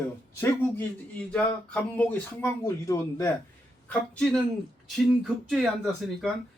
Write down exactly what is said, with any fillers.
제국이자 갑목이 상관국을 이루었는데 갑진은 진급제에 앉았으니까